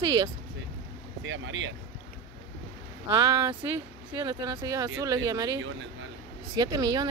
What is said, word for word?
sillas? Sí, sí, amarillas. Ah, sí, sí, donde están las sillas azules y amarillas. siete millones, vale. siete millones.